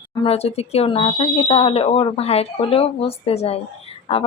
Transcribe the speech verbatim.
আমরা যদি কেউ না থাকি তাহলে ওর ভাইয়ের কোলেও বসতে যাই। আবার